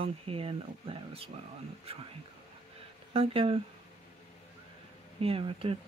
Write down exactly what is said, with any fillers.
along here and up there as well on the triangle. Did I go? Yeah, I did